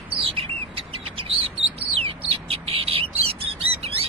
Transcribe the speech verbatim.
(no speech)